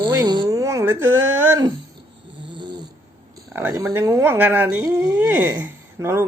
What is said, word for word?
โอ้ยง่วงเหลือเกินอะไรจะมันจะง่วงขนาดนี้นอนลูก